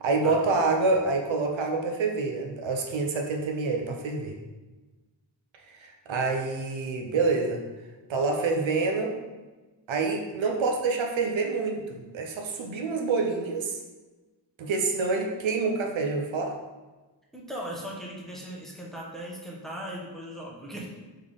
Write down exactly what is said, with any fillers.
Aí boto a água, aí coloco a água pra ferver, aos quinhentos e setenta mililitros pra ferver. Aí, beleza. Tá lá fervendo. Aí não posso deixar ferver muito. É só subir umas bolinhas, porque senão ele queima o café, já ouviu falar? Então, é só aquele que deixa esquentar até esquentar e depois eu jogo. Porque